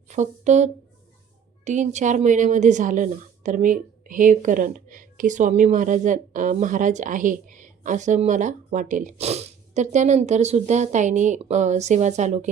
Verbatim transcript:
फक्त तीन चार महिन्यामध्ये झालं ना तर मी हे करण की स्वामी महाराजां महाराज आहे असं मला वाटेल. तर त्यानंतरसुद्धा ताईने सेवा चालू केली.